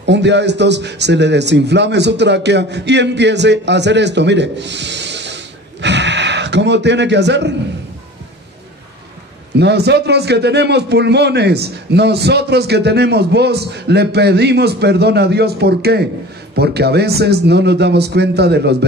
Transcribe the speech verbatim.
Un día de estos se le desinflame su tráquea y empiece a hacer esto, mire. ¿Cómo tiene que hacer? Nosotros que tenemos pulmones, nosotros que tenemos voz, le pedimos perdón a Dios. ¿Por qué? Porque a veces no nos damos cuenta de los